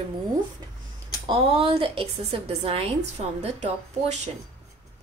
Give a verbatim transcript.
Remove all the excessive designs from the top portion.